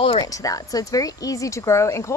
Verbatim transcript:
tolerant to that. So it's very easy to grow, and cold